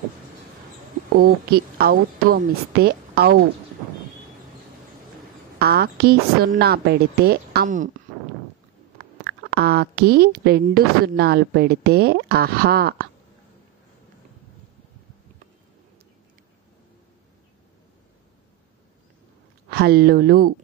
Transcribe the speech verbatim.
ఊకి ఔత్వం ఇస్తే ఔ, ఆకి సున్నా పెడితే అం, ఆకి రెండు సున్నాలు పెడితే అహా, హల్లులు